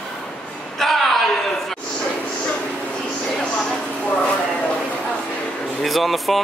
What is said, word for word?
He's on the phone.